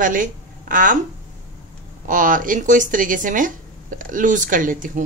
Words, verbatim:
वाले आम और इनको इस तरीके से मैं लूज कर लेती हूँ।